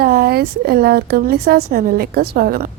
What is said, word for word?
Guys, എല്ലാവർക്കും Liza's ചാനലിലേക്ക് സ്വാഗതം.